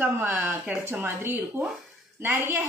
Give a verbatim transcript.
கிடைச்ச மாதிரி இருக்கும். நிறைய